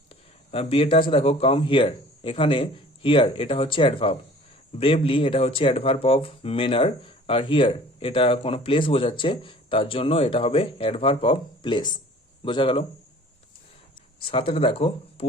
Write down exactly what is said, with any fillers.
বিয়েটা আছে দেখো কাম হিয়ার, এখানে হিয়ার এটা হচ্ছে অ্যাডভার্ব, ব্রেভলি এটা হচ্ছে অ্যাডভার্ব অফ মেনার, আর হিয়ার এটা কোনো প্লেস বোঝাচ্ছে, তার জন্য এটা হবে অ্যাডভার্ব অফ প্লেস। বোঝা গেল? সাথে দেখো